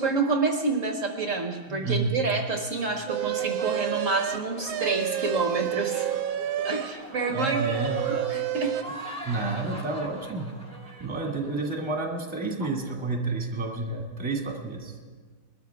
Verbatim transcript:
For no comecinho dessa pirâmide, porque Uhum. direto, assim, eu acho que eu consigo correr no máximo uns três quilômetros. Vergonhoso. É. Nada, tá ótimo. Nó eu de eu deixaria morar uns três meses pra correr três quilômetros direto, três, quatro meses.